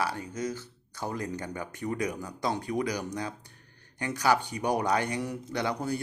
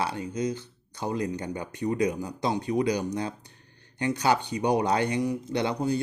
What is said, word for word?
นี่คือเขาเล่นกันแบบผิวเดิมนะต้องผิวเดิมนะครับแห้งคาบคีย์บอร์ดหลายแห้งได้รับความนิยม